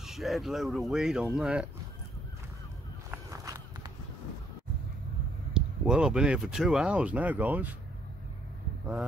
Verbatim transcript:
Shed load of weight on that. Well, I've been here for two hours now, guys.